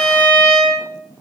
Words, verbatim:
(no speech)